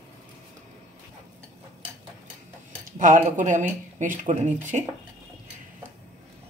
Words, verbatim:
ভালো করে আমি মিক্সড করে নিচ্ছি।